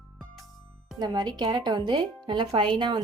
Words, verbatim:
இந்த மாதிரி கேரட்டை வந்து நல்லா ஃபைனாக வந்து